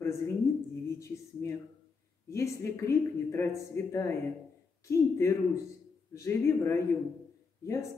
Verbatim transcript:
прозвенит девичий смех. Если крикнет рать святая: «Кинь ты, Русь, живи в раю!» Я